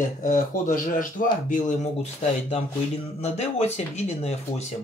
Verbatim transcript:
Хода джи эйч два белые могут ставить дамку или на дэ восемь, или на эф восемь.